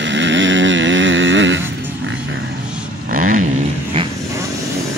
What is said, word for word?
(no speech)